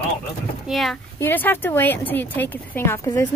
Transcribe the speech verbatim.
Oh, doesn't it? Yeah, you just have to wait until you take the thing off because there's